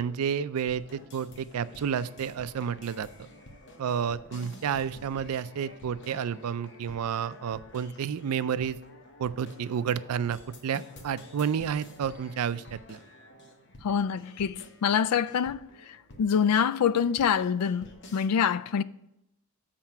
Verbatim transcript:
म्हणजे वेळेचे छोटे कॅप्सूल असते असं म्हटलं जातं. अ, तुमच्या आयुष्यामध्ये असे छोटे अल्बम किंवा अ, कोणतेही मेमरीज फोटोची उघडताना कुठल्या आठवणी आहेत का हो तुमच्या आयुष्यातल्या? हो, नक्कीच. मला असं वाटतं ना, जुन्या फोटोंचे अल्बम म्हणजे आठवणी